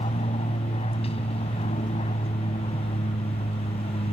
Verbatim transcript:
(no speech)